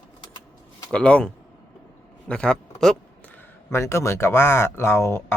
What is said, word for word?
กดลงนะครับปุ๊บมันก็เหมือนกับว่าเรา